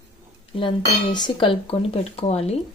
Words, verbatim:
ఇలాంతా వేసి కలుపుకొని పెట్టుకోవాలి.